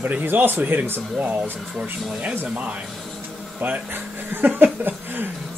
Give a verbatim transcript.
But he's also hitting some walls, unfortunately, as am I. But